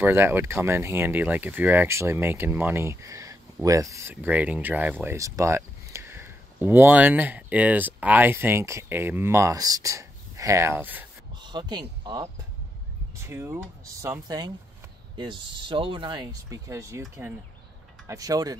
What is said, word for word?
where that would come in handy, like if you're actually making money with grading driveways. But one is, I think, a must have. Hooking up to something is so nice because you can, I've showed it